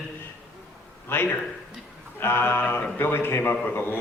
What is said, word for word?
later. Uh, Billy came up with a